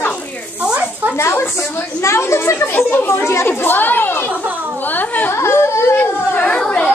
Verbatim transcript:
weird. Oh, let's touch now it. It's, now it looks like a poop emoji at the bottom. Whoa! Whoa! Whoa.